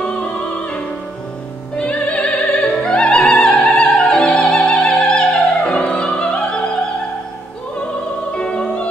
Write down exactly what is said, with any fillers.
(no speech)